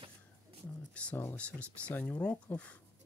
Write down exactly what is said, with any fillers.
писалось расписание уроков,